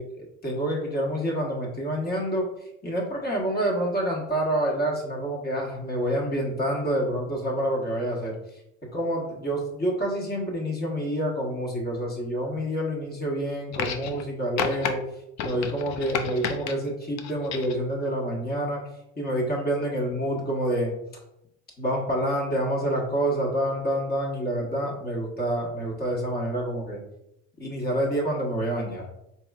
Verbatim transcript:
Tengo que escuchar música cuando me estoy bañando y no es porque me ponga de pronto a cantar o a bailar, sino como que ah, me voy ambientando de pronto, o sea, para lo que vaya a hacer. Es como yo, yo casi siempre inicio mi día con música, o sea, si yo mi día lo inicio bien, con música, leo, me doy como que, me doy como que ese chip de motivación desde la mañana y me voy cambiando en el mood como de vamos para adelante, vamos a hacer las cosas, dan, dan, dan, y la verdad me gusta, me gusta de esa manera como que iniciar el día cuando me voy a bañar.